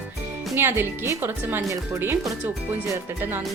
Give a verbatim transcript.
ഇനി അതിലേക്ക് കുറച്ച് മഞ്ഞൾപ്പൊടിയും കുറച്ച് ഉപ്പും ചേർത്തിട്ട് നന്നായി